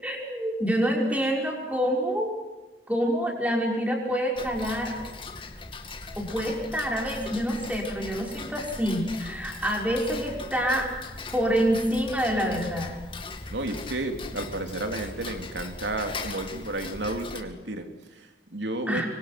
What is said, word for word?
Yo no entiendo cómo, cómo la mentira puede calar o puede estar a veces, yo no sé, pero yo lo siento así. A veces está por encima de la verdad. No, y es que al parecer a la gente le encanta, como dicen por ahí, una dulce mentira. Yo, bueno,